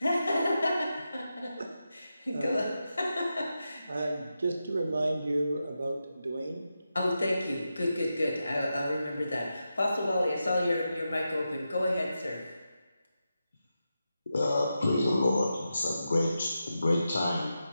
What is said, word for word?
Good. Uh, just to remind you about Dwayne. Oh, thank you. Good, good, good. I'll, I'll remember that. Apostle Wally, I saw your, your mic open. Go ahead, sir. Uh, praise the Lord. It's a great, great time